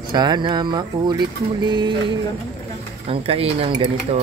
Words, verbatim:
Sana maulit muli ang kainang ganito.